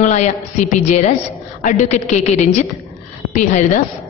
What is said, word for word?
ായ C P Jayaraj, advocate K K Ranjith, P Haridas,